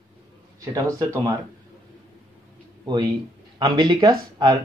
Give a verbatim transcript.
সেটা হচ্ছে তোমার ওই আম্বিলিকাস আর